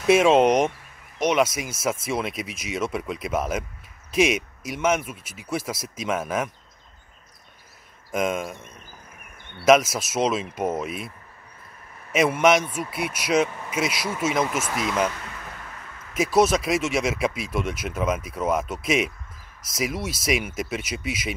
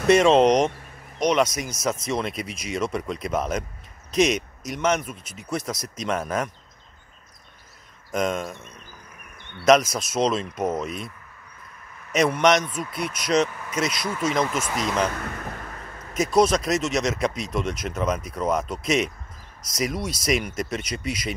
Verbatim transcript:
Però ho la sensazione, che vi giro per quel che vale, che il Mandžukić di questa settimana, eh, dal Sassuolo in poi, è un Mandžukić cresciuto in autostima. Che cosa credo di aver capito del centravanti croato? Che se lui sente, percepisce